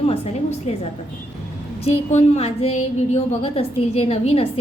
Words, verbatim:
मसाले घुसले जातात. जे कोण माझे व्हिडिओ बघत असतील, जे नवीन असतील